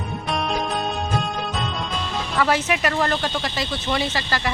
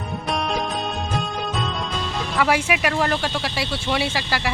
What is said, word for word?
अब ऐसे टरुआ लोग का तो कतई कुछ हो नहीं सकता।